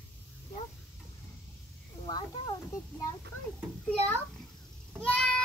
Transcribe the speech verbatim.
Water on this loud. Loud. Yeah.